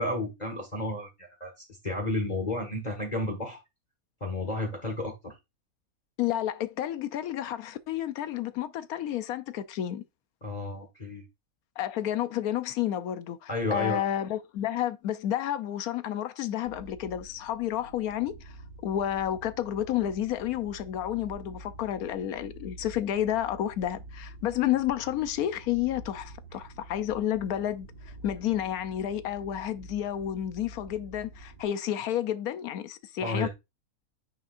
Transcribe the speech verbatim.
بقى والكلام ده. اصلا هو يعني استيعابي للموضوع ان انت هناك جنب البحر، فالموضوع هيبقى تلج اكتر. لا لا، التلج تلج حرفيا، تلج بتمطر تلج، هي سانت كاترين. اه اوكي. آه، في جنوب في جنوب سيناء برضو. ايوه ايوه. آه بس دهب بس دهب وشرم انا ما روحتش دهب قبل كده، بس صحابي راحوا يعني. و- وكانت تجربتهم لذيذة قوي وشجعوني، برضو بفكر ال- ال- ال- الصيف الجاي ده اروح دهب. بس بالنسبة لشرم الشيخ هي تحفة تحفة، عايزة اقول لك بلد، مدينة يعني رايقة وهادية ونظيفة جدا. هي سياحية جدا يعني س- اه سياحية. هي